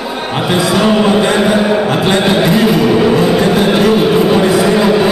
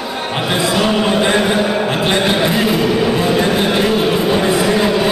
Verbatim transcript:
Atenção, atleta, atleta Grilo.